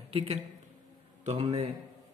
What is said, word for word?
ठीक है, तो हमने